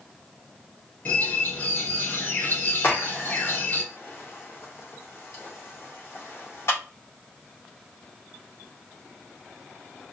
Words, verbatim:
(no speech)